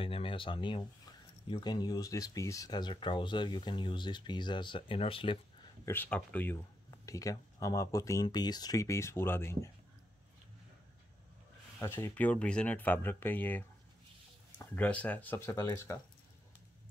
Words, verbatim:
पहनने में आसानी हो. You can use this piece as a trouser, you can use this piece as an inner slip, it's up to you. ठीक है, हम आपको तीन पीस थ्री पीस पूरा देंगे. अच्छा, ये प्योर ब्रीजनेट फैब्रिक पे ये ड्रेस है. सबसे पहले इसका